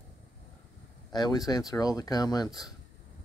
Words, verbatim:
I always answer all the comments.